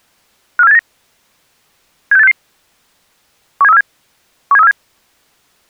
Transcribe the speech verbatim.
(no speech)